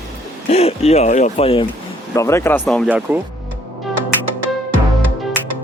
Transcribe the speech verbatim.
Jo, jo, po nim. Dobre, krásnou vám ďakujem.